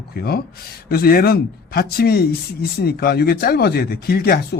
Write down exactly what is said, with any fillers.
그래서 얘는 받침이 있, 있으니까 이게 짧아져야 돼. 길게 할 수가